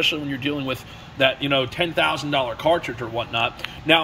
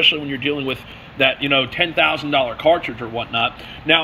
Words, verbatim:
especially when you're dealing with that, you know, ten thousand dollar cartridge or whatnot. Now,